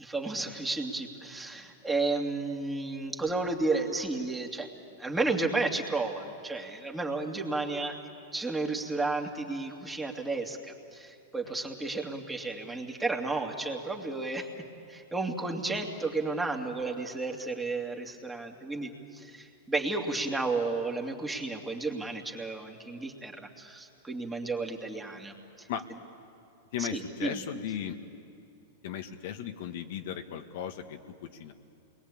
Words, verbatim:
Il famoso fish and chip. Ehm, cosa volevo dire? Sì, cioè, almeno in Germania ci provano, cioè, almeno in Germania ci sono i ristoranti di cucina tedesca, poi possono piacere o non piacere, ma in Inghilterra no, cioè proprio è, è un concetto che non hanno quella di sedersi al re- al ristorante. Quindi, beh, io cucinavo la mia cucina qua in Germania, ce l'avevo anche in Inghilterra, quindi mangiavo all'italiana. Ma ti è mai Sì, dimmi. successo di, ti è mai successo di condividere qualcosa che tu cucina,